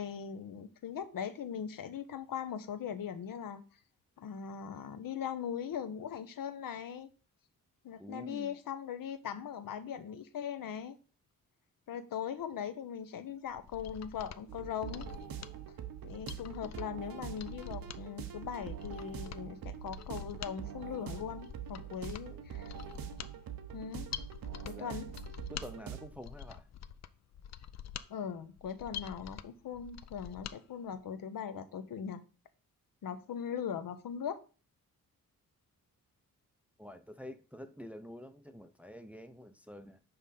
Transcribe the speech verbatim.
thứ nhất đấy thì mình sẽ đi tham quan một số địa điểm như là à, đi leo núi ở Ngũ Hành Sơn này, là đi xong rồi đi tắm ở bãi biển Mỹ Khê này, rồi tối hôm đấy thì mình sẽ đi dạo cầu vợ cầu Rồng. Thì trùng hợp là nếu mà mình đi vào thứ bảy thì sẽ có cầu Rồng phun lửa luôn vào cuối ừ, cuối tuần. Cuối tuần nào nó cũng phun hay phải? Ừ, cuối tuần nào nó cũng phun, thường nó sẽ phun vào tối thứ bảy và tối chủ nhật. Nó phun lửa và phun nước. Ngoài tôi thấy tôi thích đi leo núi lắm, chắc mình phải ghé Ngũ Hành Sơn nè.